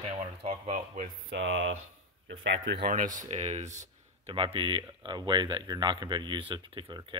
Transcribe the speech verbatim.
thing I wanted to talk about with uh, your factory harness is there might be a way that you're not going to be able to use this particular kit.